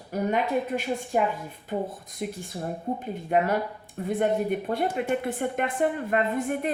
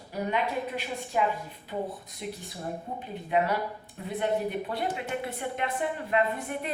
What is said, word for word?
On a quelque chose qui arrive. Pour ceux qui sont en couple, évidemment, vous aviez des projets. Peut-être que cette personne va vous aider